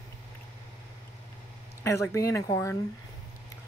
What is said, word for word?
I was like being a corn.